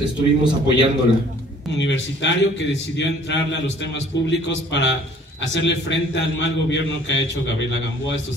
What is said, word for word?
estuvimos apoyándola. Universitario que decidió entrarle a los temas públicos para hacerle frente al mal gobierno que ha hecho Gabriela Gamboa estos